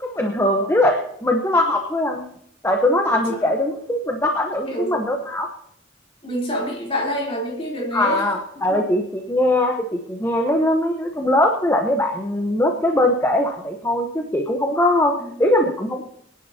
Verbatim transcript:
cũng bình thường, nếu là mình cứ lo học thôi à. Tại tụi nó làm gì kệ tụi nó chứ mình có ảnh hưởng gì đến mình đâu Thảo. Mình sợ bị vạ lây vào những cái việc này. À, tại vì chị chị nghe thì chị chị nghe mấy mấy đứa trong lớp với lại mấy bạn lớp kế bên kể lại vậy thôi, chứ chị cũng không có, ý là mình cũng không